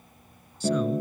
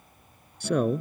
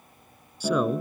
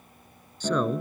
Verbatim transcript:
So